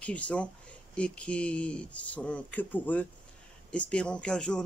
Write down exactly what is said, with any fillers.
qu'ils ont et qui sont que pour eux. Espérons qu'un jour